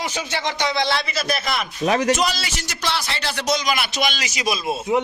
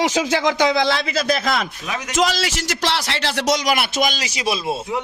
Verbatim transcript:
প্রশংসা করতে হবে, লাভিটা দেখান। চুয়াল্লিশ ইঞ্চি প্লাস হাইট আছে, বলবো না চুয়াল্লিশই বলবো।